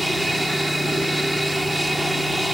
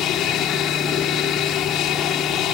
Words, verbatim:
(no speech)